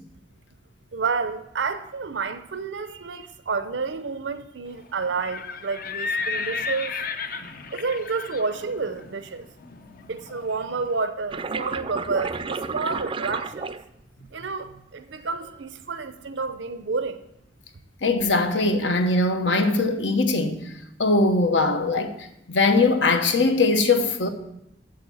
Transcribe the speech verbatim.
Well, I think mindfulness makes ordinary movement feel alive, like wasting dishes isn't just washing the dishes. It's warmer water, soft bubbles, and small interactions. You know, it becomes peaceful instead of being boring. Exactly, and you know, mindful eating. Oh wow, like when you actually taste your food